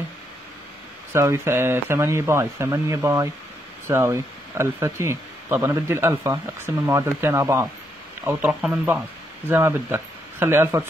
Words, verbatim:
تساوي ثمانية باي، ثمانية باي تساوي ألفا تي. طيب أنا بدي الألفا، اقسم المعادلتين على بعض أو اطرحهم من بعض زي ما بدك. خلي ألفا